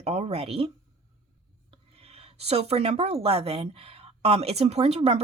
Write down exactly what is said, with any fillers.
already. So for number eleven, um, it's important to remember